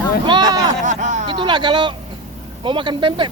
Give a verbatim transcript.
Wah, itulah kalau mau makan pempek